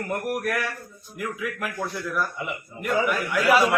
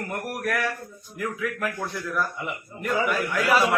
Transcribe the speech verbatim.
ಮಗುಗೆ ನೀವು ಟ್ರೀಟ್ಮೆಂಟ್ ಕೊಡ್ಸಿದ್ದೀರಾ?